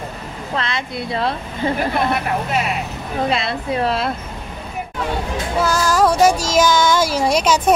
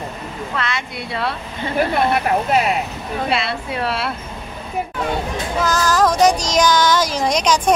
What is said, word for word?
掛住咗。佢望得到嘅，好搞笑啊！哇，好得意啊！原來一架車。